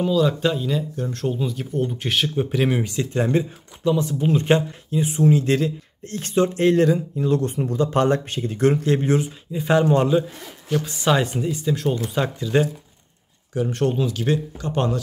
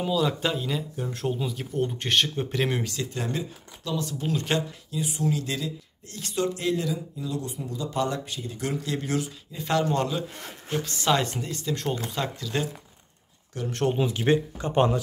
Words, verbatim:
Kutlama olarak da yine görmüş olduğunuz gibi oldukça şık ve premium hissettiren bir kutlaması bulunurken yine suni deri X dört A'lerin yine logosunu burada parlak bir şekilde görüntüleyebiliyoruz. Yine fermuarlı yapısı sayesinde istemiş olduğunuz takdirde görmüş olduğunuz gibi kapağını